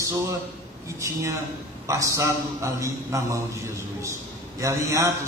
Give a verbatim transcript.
pessoa que tinha passado ali na mão de Jesus. E ali em Atos